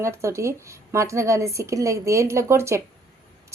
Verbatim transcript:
సంగటితోటి mutton కానీ chicken leg దేంట్లో కూడా చెప్